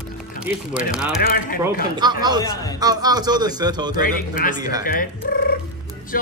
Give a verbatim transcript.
These were not broken. 澳澳澳澳洲的舌头都那么厉害。